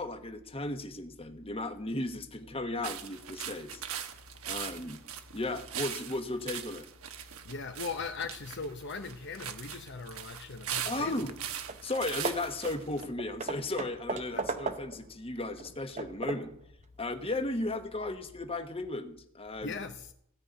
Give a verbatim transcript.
like an eternity since then, the amount of news that's been coming out of the States. Um, yeah, what's, what's your take on it? Yeah, well, I, actually, so so I'm in Canada. We just had our election. Oh, sorry. I mean, that's so poor for me. I'm so sorry. And I know that's so offensive to you guys, especially at the moment. Uh, but yeah, no, you had the guy who used to be the Bank of England. Um, yes.